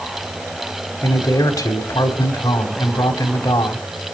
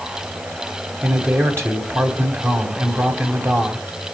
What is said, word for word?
In a day or two Park went home and brought in the dog.